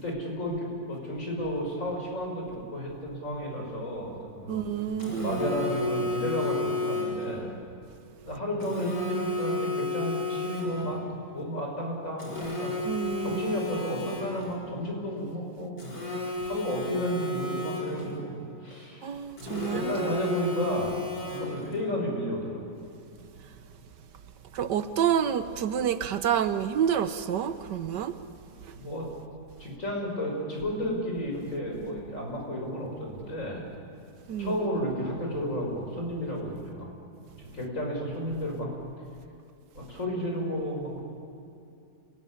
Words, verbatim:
근데 조금 뭐 증시도 사, 시간도 좋고 했던 상황이라서 음. 막연한 기대감을 갖는데 하루 종일 굉장히 시위도 막 뭐 왔다 갔다 하고 음. 정신이 없어서 어떤 날은 막 점심도 못 먹고 한 거 없으면 막 그래가지고 일단 다녀보니까 회의감이 밀려오더라고요. 그럼 어떤 부분이 가장 힘들었어? 그러면? 뭐 직장 그러니까 직원들끼리 이렇게 뭐 이렇게 안 맞고 이런 건 없었는데 음. 처음으로 이렇게 학교 졸업하고 손님이라고 이렇게 막 객장에서 손님들 막, 막 소리 지르고